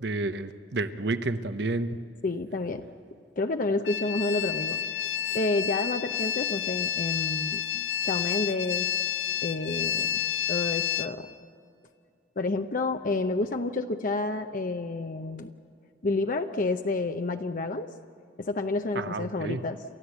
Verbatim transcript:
de, de The Weeknd también. Sí, también. Creo que también escucho más o menos de lo mismo. Eh, ya de más recientes, no sé, em, Shawn Mendes, eh, todo esto. Por ejemplo, eh, me gusta mucho escuchar eh, Believer, que es de Imagine Dragons. Esta también es una de mis Ah, canciones ok. favoritas.